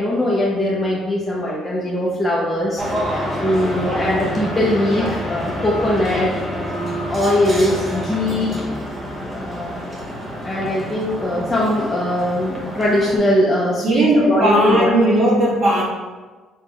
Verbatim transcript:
don't know yet. There might be some items, you know, flowers, mm, and betel leaf, uh, coconut, oils, ghee, and I think uh, some um traditional uh, sweet. Even palm, you know, the palm